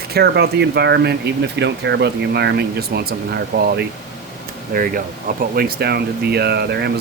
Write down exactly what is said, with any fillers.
care about the environment, even if you don't care about the environment, you just want something higher quality, there you go. I'll put links down to the uh, their Amazon